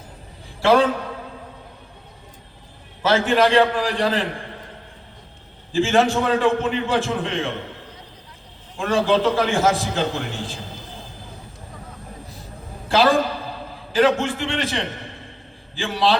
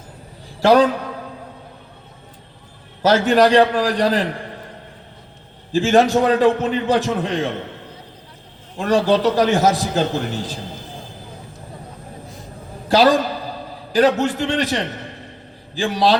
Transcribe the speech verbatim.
কারণ কয়েকদিন আগে আপনারা জানেন যে বিধানসভার একটা উপনির্বাচন হয়ে গেল, ওনারা গতকালই হার স্বীকার করে নিয়েছেন। কারণ এরা বুঝতে পেরেছেন যে মান